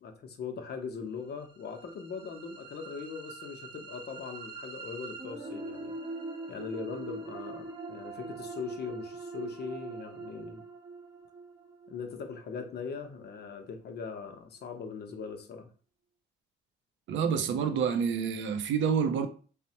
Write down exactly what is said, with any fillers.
هتحس برضه حاجز اللغة، وأعتقد برضه عندهم أكلات غريبة بس مش هتبقى طبعا حاجة قريبة لبتوع الصين يعني. يعني اليابان بيبقى يعني فكرة السوشي ومش السوشي يعني، إن أنت تاكل حاجات نية آه، دي حاجة صعبة بالنسبة لي الصراحة. لا بس برضو يعني في دول برضو